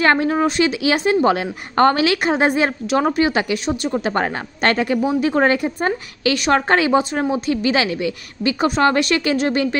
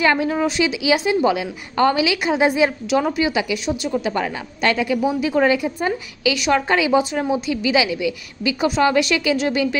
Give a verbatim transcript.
আমিনুর রশিদ ইয়াসিন বলেন, আওয়ামী লীগ খালেদা জিয়ার জনপ্রিয়তাকে সহ্য করতে পারে না, তাই তাকে বন্দী করে রেখেছেন। এই সরকার এই বছরের মধ্যেই বিদায় নেবে। বিক্ষোভ সমাবেশে কেন্দ্রীয় বিএনপি